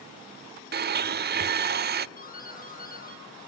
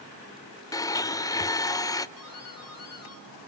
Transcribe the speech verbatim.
(no speech)